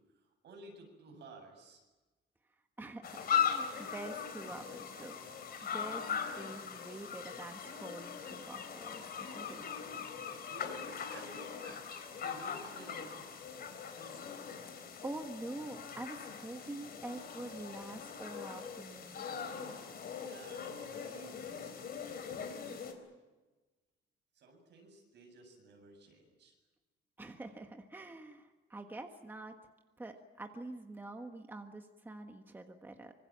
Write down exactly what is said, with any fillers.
Only took two hours. Best two hours though. This is way better than scrolling through boxes, isn't it? Oh no, I was hoping it would last all Some things they just never change. afternoon. I guess not, but at least now we understand each other better.